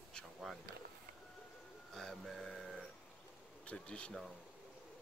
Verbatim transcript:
Chawanga. I'm a traditional